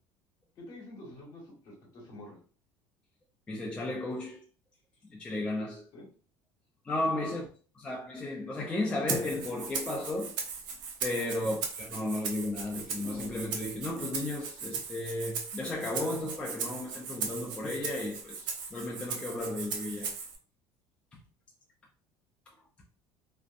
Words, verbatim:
¿Qué te dicen tus alumnos respecto a esa morra? Me dice, chale, coach, échale ganas. ¿Sí? No, me dice, o sea, me dice, o sea, quieren saber el por qué pasó, pero, pero no, no digo nada, no, simplemente dije, no, pues niños, este, ya se acabó, entonces para que no me estén preguntando por ella y pues realmente no quiero hablar de ello y ya.